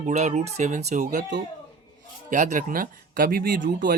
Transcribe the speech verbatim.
गुणा root seven से होगा। तो याद रखना कभी भी रूट वाली